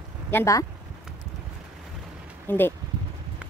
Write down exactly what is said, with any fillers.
Yan ba? Hindi.